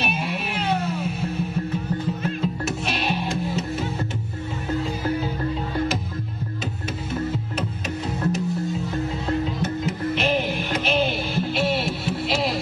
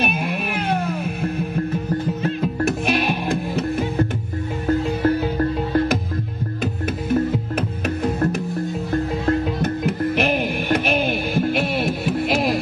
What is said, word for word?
(no speech)